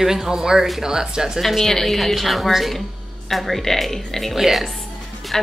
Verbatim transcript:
doing homework and all that stuff. So it's I mean, really you usually work every day anyways. Yeah.